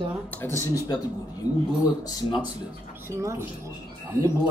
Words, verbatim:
Да. Это семьдесят пятый год. Ему было семнадцать лет. семнадцать? А мне было